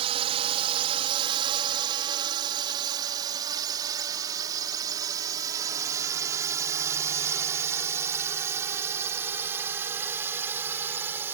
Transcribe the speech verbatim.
(no speech)